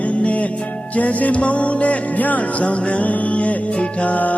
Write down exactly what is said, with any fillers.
နဲ့ကျဲစင်မုံနဲ့ညဆောင်တဲ့ထိထား